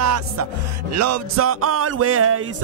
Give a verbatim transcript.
Love to always.